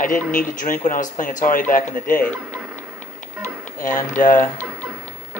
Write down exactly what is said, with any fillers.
I didn't need to drink when I was playing Atari back in the day. And uh,